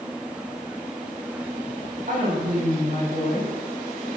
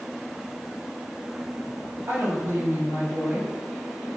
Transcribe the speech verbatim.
I don't believe in my joy.